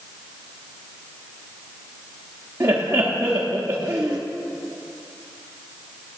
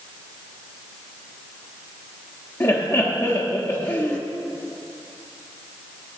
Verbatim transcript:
(no speech)